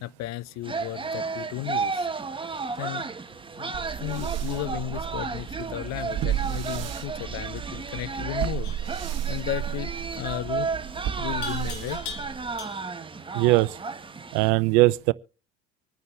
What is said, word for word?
a passive word that we don't use. Then use of English coordinates without language, that maybe in future language will connect even more, and that will uh, root will remain, right? Yes, and yes, the